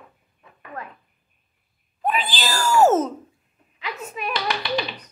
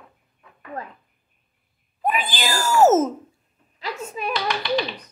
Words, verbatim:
What? What are you? I just made all of these.